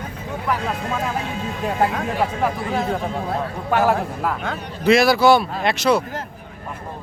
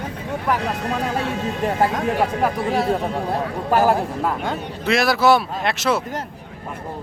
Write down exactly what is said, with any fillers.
দুই হাজার কম একশো